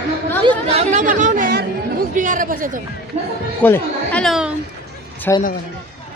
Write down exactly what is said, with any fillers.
कसले? हॅलो छैन